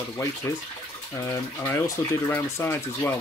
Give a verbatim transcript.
the weight is. Um, and I also did around the sides as well.